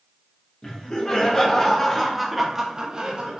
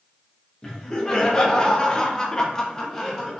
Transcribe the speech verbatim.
(no speech)